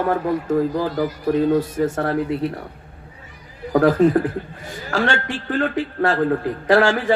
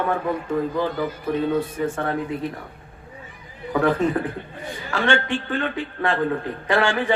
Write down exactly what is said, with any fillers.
আমার বলতে হইব ডক্টর ইউনূস স্যার আমি দেখি না, কথা আমরা ঠিক হইলো ঠিক না হইলো ঠিক, কারণ আমি